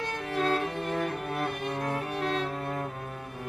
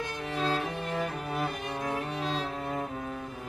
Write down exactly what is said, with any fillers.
(no speech)